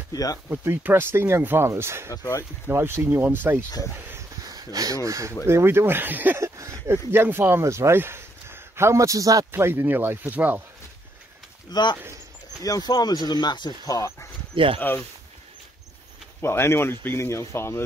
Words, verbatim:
yeah. with the pristine young farmers. That's right. Now I've seen you on stage, Ted. Yeah, we don't want to talk about that. We do. Young farmers, right? How much has that played in your life as well? That Young Farmers is a massive part. Yeah. Of well, anyone who's been in Young Farmers.